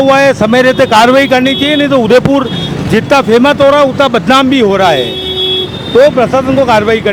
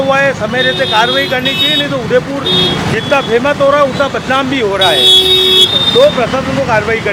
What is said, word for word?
हुआ है, समय रहते कार्रवाई करनी चाहिए, नहीं तो उदयपुर जितना फेमस हो रहा है उतना बदनाम भी हो रहा है, तो प्रशासन को कार्रवाई